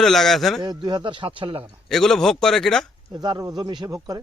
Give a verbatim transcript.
লাগাইছে না দুই হাজার সাত সালে লাগানো। এগুলো ভোগ করে কিনা? যার জমি সে ভোগ করে।